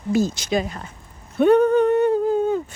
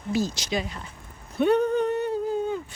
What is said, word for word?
บีชด้วยค่ะ